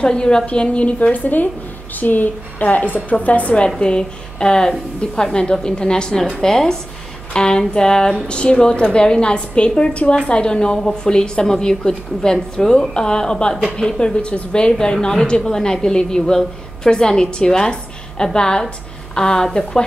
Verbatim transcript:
European University. She uh, is a professor at the uh, Department of International Affairs, and um, she wrote a very nice paper to us. I don't know, hopefully some of you could went through uh, about the paper, which was very, very knowledgeable, and I believe you will present it to us about uh, the question